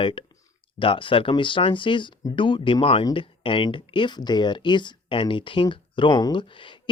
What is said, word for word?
But the circumstances do demand, and if there is anything wrong,